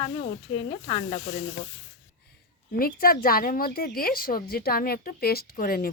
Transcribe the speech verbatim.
আমি উঠিয়ে নিয়ে ঠান্ডা করে নেব। মিক্সচার জারের মধ্যে দিয়ে সবজিটা আমি একটু পেস্ট করে নেব।